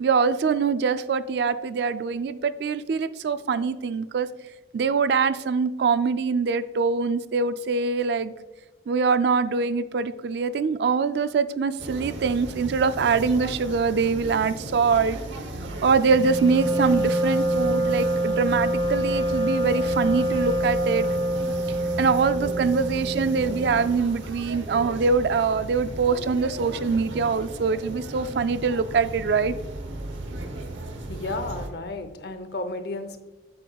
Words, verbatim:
We also know just for T R P they are doing it, but we will feel it's so funny thing because they would add some comedy in their tones. They would say like we are not doing it particularly. I think all those such much silly things. Instead of adding the sugar, they will add salt, or they'll just make some different food. Like dramatically, it will be very funny to look at it, and all those conversations they'll be having in between. Uh, they would uh, they would post on the social media also. It will be so funny to look at it, right? Yeah, right. And comedians